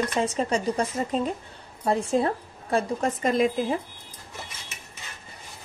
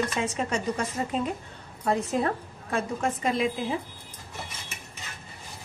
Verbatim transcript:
Size का कद्दूकस रखेंगे और इसे हम कद्दूकस कर लेते हैं।